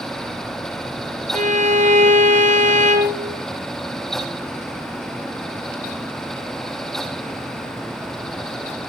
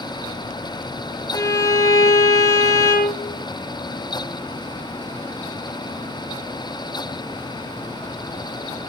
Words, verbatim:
(no speech)